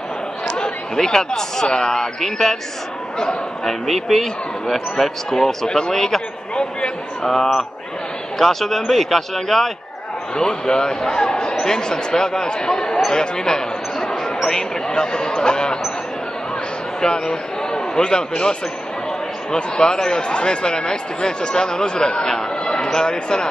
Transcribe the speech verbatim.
Rihards uh, Ginters, M V P, V E P skolu Superlīga. Uh, kā šodien bija? Kā šodien gāja? Grūti gāja. Interesanti spēle gāja, tagad vinējām. Pa intriku jāparūpē. Kā nu, uzdevums bija nosaka, nosaka pārējos, tas viens varēja mest, tik viens šo spēli nevar uzvarēt. Jā. Tā arī sanāk.